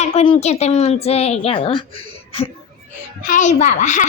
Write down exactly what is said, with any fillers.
এখন খেতে মন চেয়ে গেল। হাই বাবা।